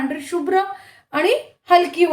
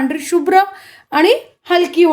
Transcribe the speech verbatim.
पांढरी शुभ्र आणि हलकी